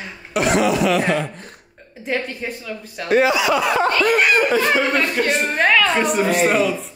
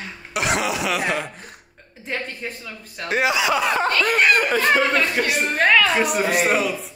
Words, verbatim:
Ja. Die heb je gisteren nog besteld. Ja! Ik heb het gisteren, gisteren besteld.